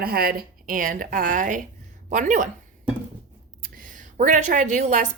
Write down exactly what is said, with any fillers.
ahead and I bought a new one. We're going to try to do less